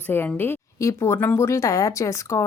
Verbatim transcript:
చేయండి. ఈ పూర్ణం బూరెలు తయారు చేసుకోవడం